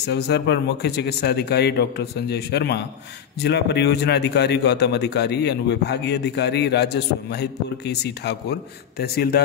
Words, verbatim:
इस अवसर पर मुख्य चिकित्सा अधिकारी डॉक्टर संजय शर्मा, जिला परियोजना अधिकारी गौतम अधिकारी, अनुविभागीय अधिकारी राजस्व महिदपुर के सी ठाकुर, तहसीलदार